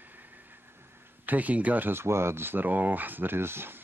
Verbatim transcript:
Taking Goethe's words that all that is